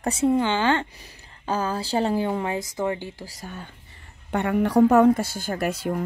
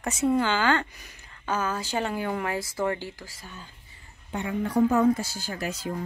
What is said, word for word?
Kasi nga, uh, siya lang yung may store dito sa, parang na-compound kasi siya guys, yung